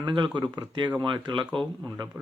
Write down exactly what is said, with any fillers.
കണ്ണുകൾക്കൊരു പ്രത്യേകമായ തിളക്കവും ഉണ്ട്.